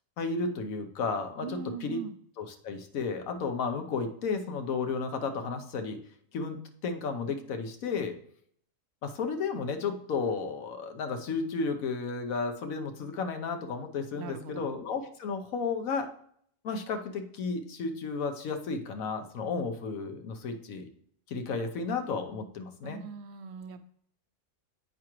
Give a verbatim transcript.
入るというか、ま、ちょっとピリッうんうん。としたりして、あと、ま、向こう行って、その同僚の方と話したり、気分転換もできたりして、ま、それでもね、ちょっとなんか集中力がそれでも続かないなとか思ったりするんなるほど。ですけど、オフィスの方が、ま、比較的集中はしやすいかな、そのオンオフのスイッチ切り替えやすいなとは思ってますうね。ーん、や